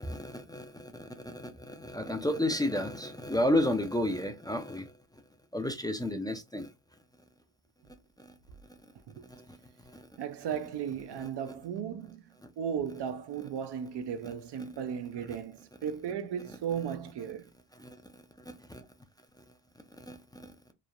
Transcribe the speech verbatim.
I can totally see that. We're always on the go here, aren't we? Always chasing the next thing. Exactly, and the food, oh, the food was incredible. Simple ingredients, prepared with so much care.